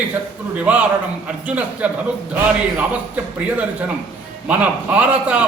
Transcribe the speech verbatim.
శత్రు నివారణం అర్జునస్య ధనుద్ధారి రామస్య ప్రియదర్శనం మన భారత